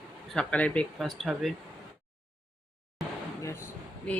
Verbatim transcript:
সকালের ব্রেকফাস্ট হবে।